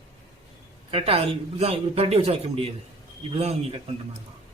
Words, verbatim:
கரெக்டாக இப்படி தான் இப்படி பிரட்டி வச்சு வைக்க முடியாது, இப்படி தான் நீங்கள் கட் பண்ணுற மாதிரி தான்.